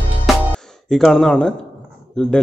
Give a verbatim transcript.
ഈ കാണുന്നതാണ്